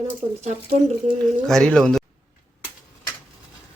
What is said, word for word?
கொஞ்சம் சப்புன்னு இருக்கும். கறியில் வந்து